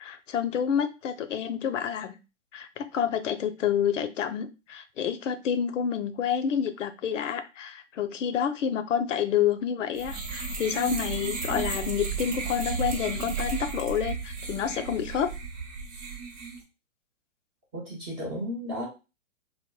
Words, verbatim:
Xong chú mách cho tụi em, chú bảo là "Các con phải chạy từ từ, chạy chậm để cho tim của mình quen cái nhịp đập đi đã. Rồi khi đó khi mà con chạy được như vậy á, thì sau này, gọi là, nhịp tim của con đã quen dần, con tăng tốc độ lên thì nó sẽ không bị khớp." Ủa thì chị tưởng đó